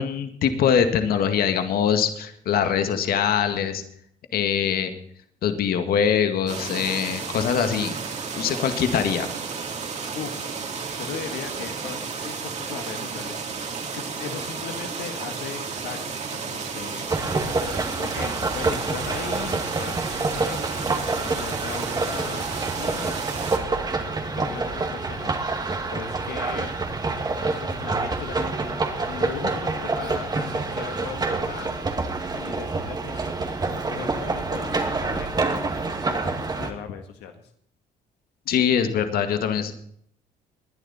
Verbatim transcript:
un tipo de tecnología, digamos, las redes sociales, eh, los videojuegos, eh, cosas así, ¿usted cuál quitaría? Uf, yo le diría que para mí es muy importante las redes sociales, porque eso simplemente hace daño. Eh, porque pues están ahí, pues que ahí tú ves cuando, cuando uno no tiene nada que hacer, se va para las redes sociales y descubres que están grabando directamente a través de las redes sociales. Sí, es verdad, yo también